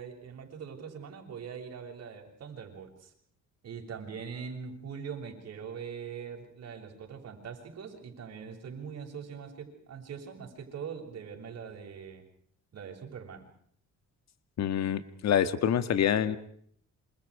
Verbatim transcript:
El martes de la otra semana voy a ir a ver la de Thunderbolts. Y también en julio me quiero ver la de los Cuatro Fantásticos y también estoy muy ansioso más que, ansioso más que todo de verme la de, la de Superman. Mm, la de Superman salía en,